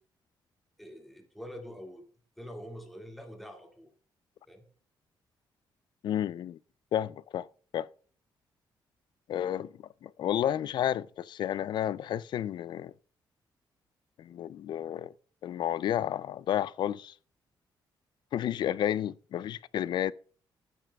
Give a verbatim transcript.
آآ اتولدوا أو طلعوا وهُم صغيرين لقوا ده على طول، فاهم؟ إمم، إمم، فاهمك، فاهمك، فاهمك. آآ م م والله مش عارف، بس يعني أنا باحس إن إن ال المواضيع ضايعة خالص، ما فيش أغاني، ما فيش كلمات.